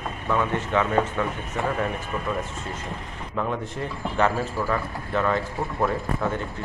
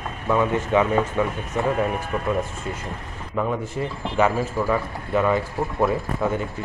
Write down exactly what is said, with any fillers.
Bangladesh garments manufacturer and exporter association. বাংলাদেশে garments product যারা export করে তাদের একটি